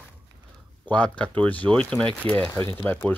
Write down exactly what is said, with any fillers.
quatro, quatorze, oito, né? Que é, a gente vai pôr